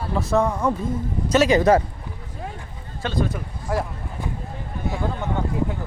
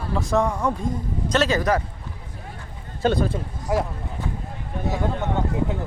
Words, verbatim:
नशा भी चले गए उधर। चलो चलो चलो आजा।